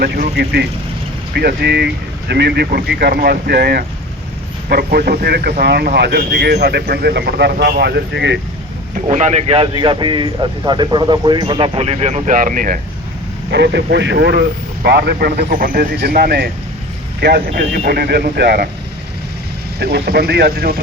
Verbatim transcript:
शुरू की भी असी जमीन की पुरकी करने वास्ते आए हैं, पर कुछ उत्थे किसान हाजिर सीगे, साडे पिंड के लंबड़दार साहब हाजिर सीगे, उन्होंने कहा सीगा भी असी साडे पिंड का कोई भी बंदा बोली देने को तैयार नहीं है। पर उत्थे कुछ होर बाहरले पिंड के कोई बंदे सी जिन्होंने कहा सी कि असी बोली देने को तैयार हाँ। तो उस संबंधी अज जो